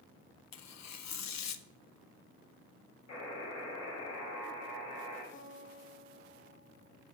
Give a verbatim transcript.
(no speech)